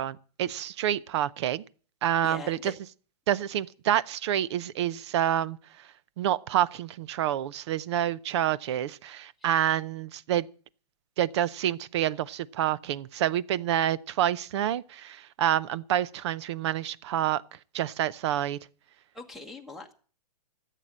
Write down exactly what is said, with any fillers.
on. It's street parking, um, yeah, but it doesn't doesn't seem that street is is um, not parking controlled, so there's no charges, and there there does seem to be a lot of parking. So we've been there twice now, um, and both times we managed to park just outside. Okay, well that